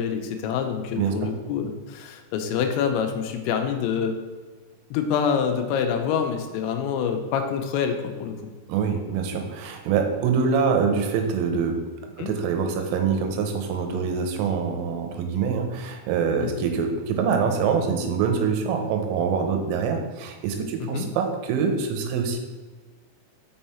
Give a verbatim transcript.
et cetera donc heu, Bien pour le sûr. coup, heu heu, c'est vrai que là, bah, je me suis permis de de pas de pas aller la voir, mais c'était vraiment, heu, pas contre elle, quoi, pour le coup. Oui, bien sûr. Et bah, au-delà, heu, du fait de Mmh. peut-être aller voir sa famille comme ça sans son «autorisation» en entre guillemets, hein, heu, Mmh. ce qui est que qui est pas mal, hein, c'est vraiment c'est une c'est une bonne solution. Après on pourra en voir d'autres derrière. Est-ce que tu Mmh penses mh. pas que ce serait aussi